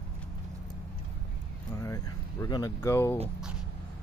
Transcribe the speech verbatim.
All right, we're gonna go